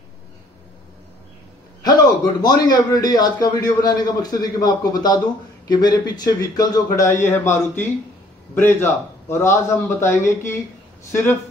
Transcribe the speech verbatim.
Hello good morning everybody. आज का video बनाने का मकसद है कि मैं आपको बता दूं कि मेरे पीछे व्हीकल जो खड़ा है ये है मारुति ब्रेजा, और आज हम बताएंगे कि सिर्फ